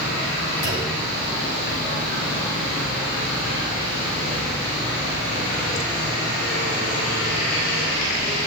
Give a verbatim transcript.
(no speech)